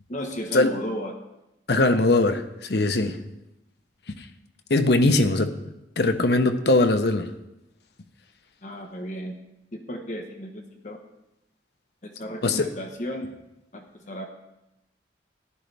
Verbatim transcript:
No, sí es O sea, Almodóvar. ajá, Almodóvar, sí, sí, sí. Es buenísimo, o sea, te recomiendo todas las de él. Ah, re bien. Sí, porque si necesito esa O sea, recomendación, a empezar a